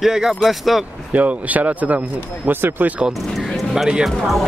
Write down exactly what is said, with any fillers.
Yeah, I got blessed up. Yo, shout out to them. What's their place called? About to get